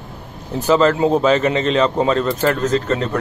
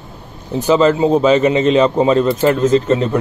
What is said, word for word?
इन सब आइटमों को बाय करने के लिए आपको हमारी वेबसाइट विजिट करनी पड़ेगी।